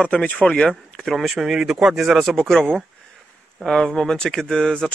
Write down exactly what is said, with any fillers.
Warto mieć folię, którą myśmy mieli dokładnie zaraz obok rowu, a w momencie, kiedy zaczęliśmy